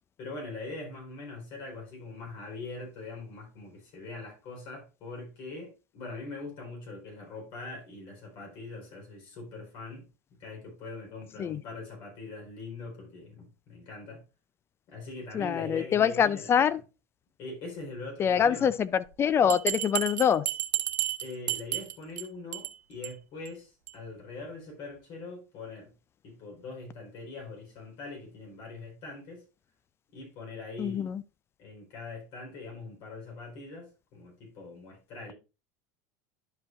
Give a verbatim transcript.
Pero bueno, la idea es más o menos hacer algo así como más abierto, digamos, más como que se vean las cosas, porque, bueno, a mí me gusta mucho lo que es la ropa y las zapatillas, o sea, soy súper fan. Cada vez que puedo me compro un Sí, par de zapatillas lindo porque me encanta. Así que también la claro. ¿Y idea te va que a tiene, alcanzar? eh, ese es el otro ¿Te alcanza problema. ese perchero o tenés que poner dos? Eh, la idea es poner uno y después alrededor de ese perchero poner tipo dos estanterías horizontales que tienen varios estantes y poner ahí Ujú. en cada estante, digamos, un par de zapatillas como tipo muestral.